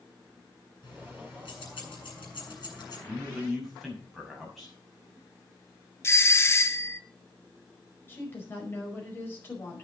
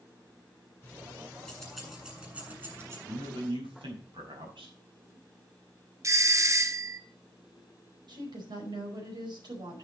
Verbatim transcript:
More than you think, perhaps. She does not know what it is to want